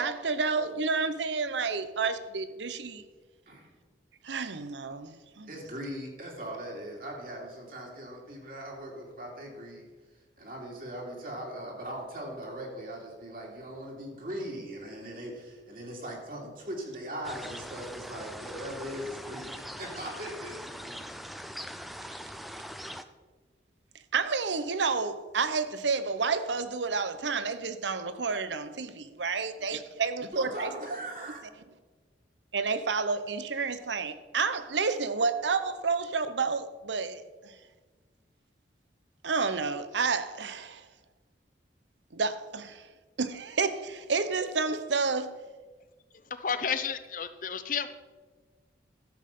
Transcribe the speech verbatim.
doctor though? You know what I'm saying? Like, or do she? I don't know. It's greed. That's all that is. I be having sometimes get other people that I work with about their greed, and I be saying, I be telling, uh, but I don't tell them directly. I just be like, you don't want to be greedy, and, and then they, and then it's like something twitching their eyes and stuff. It's like, whatever it is. I mean, you know, I hate to say it, but white folks do it all the time. They just don't record it on T V, right? They they record their and they follow insurance claim. I listen, whatever floats your boat, but I don't know. I the it's just some stuff. Kardashian, it was Kim.